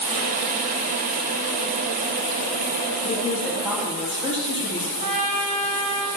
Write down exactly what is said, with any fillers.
It is the company's first trees.